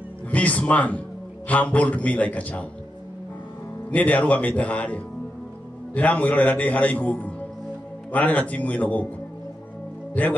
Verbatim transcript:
This man humbled me like a child. Nede aruga mete haria. Ndiramwirorera ndi haraihu ugu. Marane na timu ino guku.